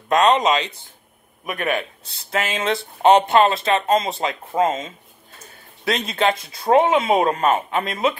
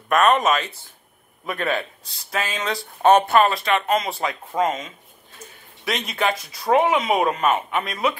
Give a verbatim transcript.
Baulights. Look at that. Stainless, all polished out, almost like chrome. Then you got your trolling motor mount. I mean, look